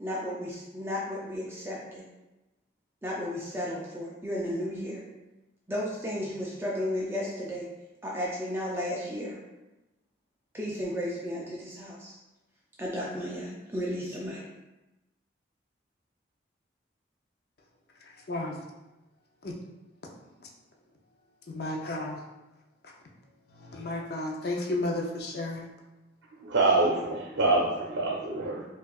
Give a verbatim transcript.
not what we, not what we accepted, not what we settled for. You're in the new year. Those things you were struggling with yesterday are actually now last year. Peace and grace be unto this house. I dock my hand. Release the mic. Wow. My God. My God. Thank you, Mother, for sharing. Powerful, powerful, powerful word.